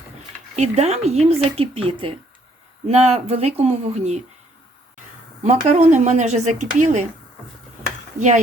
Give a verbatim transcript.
і дам їм закипіти на великому вогні. Макарони в мене вже закипіли. Я